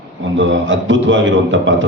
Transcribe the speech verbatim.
ಒಂದು ಅದ್ಭುತವಾಗಿರುವಂಥ ಪಾತ್ರ